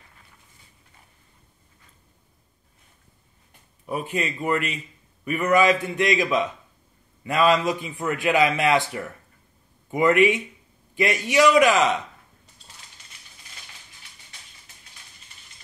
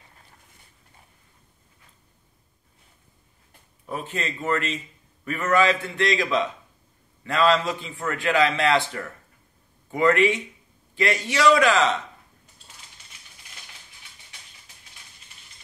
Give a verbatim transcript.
Okay, Gordy, we've arrived in Dagobah. Now I'm looking for a Jedi Master. Gordy, get Yoda!